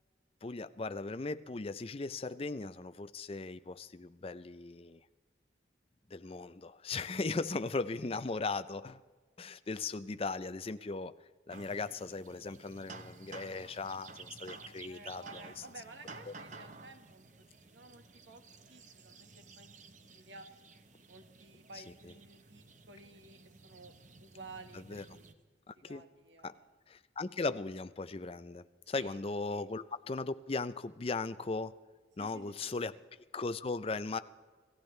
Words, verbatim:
Puglia guarda per me Puglia, Sicilia e Sardegna sono forse i posti più belli del mondo. ceh io sono proprio innamorato del Sud Italia. Ad esempio la mia ragazza, sai, vuole sempre andare in Grecia, siamo stati a Creta, abbiamo Eh, visto un vabbè, ma sacco le di po Alpi secondo me è molto ci sono molti posti, specialmente qua in Sicilia, molti Sì. paesini piccoli che sono È uguali, vero. Anche dimenticati a a anche la Puglia un po' ci prende. Sai quando col mattonato bianco, bianco, no, col sole a picco sopra, il ma